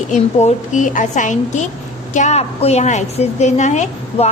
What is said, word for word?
import की, assign की, क्या आपको यहाँ एक्सेस देना है वो